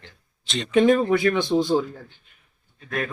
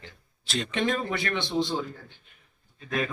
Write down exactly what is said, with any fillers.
ਜੀ ਕਿੰਨੀ ਕੁ ਖੁਸ਼ੀ ਮਹਿਸੂਸ ਹੋ ਰਹੀ ਹੈ ਜੀ? ਦੇਖ